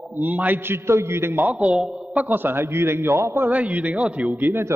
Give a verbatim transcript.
唔係絕對預定某一個，不過神係預定咗，不過咧預定一個條件咧就。